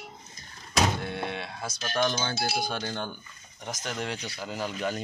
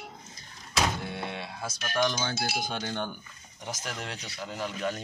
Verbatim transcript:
हस्पताल वहीं तो सारे नाल रस्ते दे विच सारे नाल गल